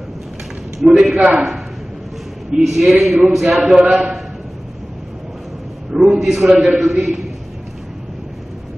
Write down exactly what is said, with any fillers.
మొదటిగా ఈ sharing rooms app ద్వారా రూమ్ తీసుకోవడం జరుగుతుంది.